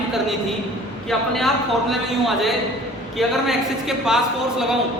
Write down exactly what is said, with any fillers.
करनी थी कि अपने आप फॉर्मूले में यूं आ जाए कि अगर मैं एक्सिस के पास फोर्स लगाऊं